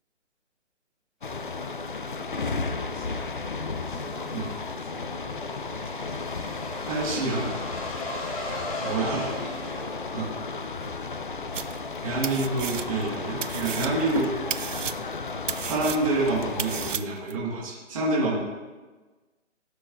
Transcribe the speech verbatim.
하였으며 대한민국이 대한민국 사람들만 보고 있는 이런 거지. 사람들만